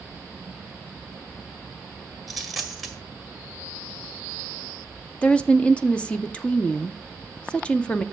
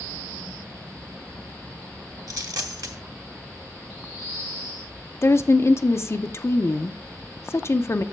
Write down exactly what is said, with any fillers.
There has been intimacy between you. Such information